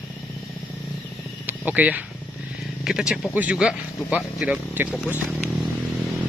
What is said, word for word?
Oke ya, kita cek fokus juga. Lupa tidak cek fokus.